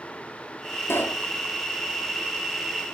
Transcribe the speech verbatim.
(no speech)